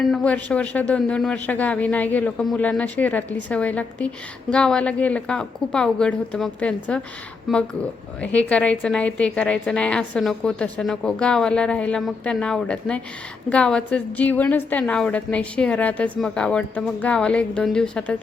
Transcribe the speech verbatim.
वर्ष वर्ष दोन दोन वर्ष गावी नाही गेलो का मुलांना शहरातली सवय लागती, गावाला गेलं का खूप अवघड होतं मग त्यांचं. मग हे करायचं नाही ते करायचं नाही, असं नको तसं नको, गावाला राहायला मग त्यांना आवडत नाही, गावाचं जीवनच त्यांना आवडत नाही, शहरातच मग आवडतं. मग गावाला एक दोन दिवसातच